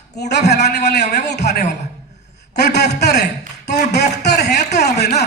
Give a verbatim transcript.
कूड़ा फैलाने वाले हमें, वो उठाने वाला कोई डॉक्टर है, तो डॉक्टर है तो हमें ना,